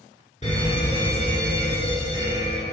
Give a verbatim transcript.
(no speech)